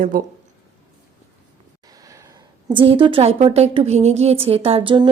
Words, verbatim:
নেব। যেহেতু ট্রাইপডটা একটু ভেঙে গিয়েছে তার জন্য